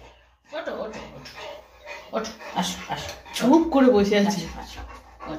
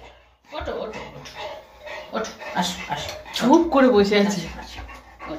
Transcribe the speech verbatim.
ওঠো ওঠো ওঠো, আসো আসো, চুপ করে বসে আছি।